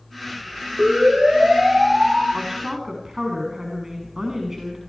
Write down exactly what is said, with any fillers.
A chalk of powder had remained uninjured